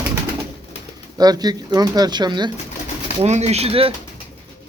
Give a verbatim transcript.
Erkek ön perçemli. Onun eşi de